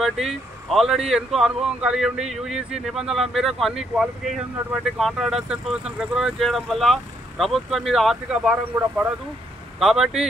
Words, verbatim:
కాబట్టి ఆల్రెడీ ఎంతో అనుభవం కలిగి ఉండి యూజీసీ నిబంధనల మేరకు అన్ని క్వాలిఫికేషన్ ఉన్నటువంటి కాంట్రాక్ట్ అసిస్టెంట్ ప్రొఫెసర్లను రెగ్యులరైజ్ చేయడం వల్ల ప్రభుత్వం మీద ఆర్థిక భారం కూడా పడదు. కాబట్టి